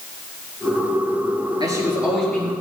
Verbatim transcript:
As she was always being